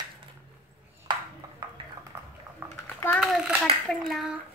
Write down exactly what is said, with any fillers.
வாங்க இப்போ கட் பண்ணலாம்.